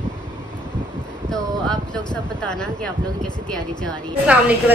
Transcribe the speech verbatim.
तो आप लोग सब बताना कि आप लोगों की कैसी तैयारी जा रही है।